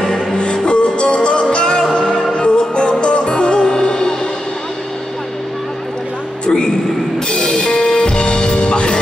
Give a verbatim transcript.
Three.